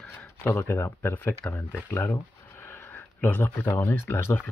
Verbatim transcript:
todo queda perfectamente claro. Los dos protagonistas, las dos